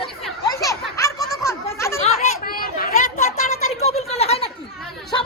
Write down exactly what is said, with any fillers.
আর কতক্ষণ তাড়াতাড়ি কবুল করলে হয় নাকি?